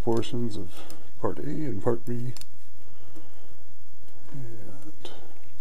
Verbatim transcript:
portions of Part A and Part B.